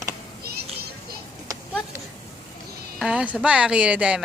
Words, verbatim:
Aa, bayağı yere değmedi.